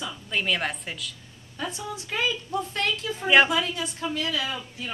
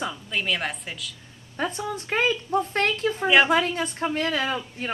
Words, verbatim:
Leave me a message. That sounds great. Well, thank you for yep. letting us come in and, you know,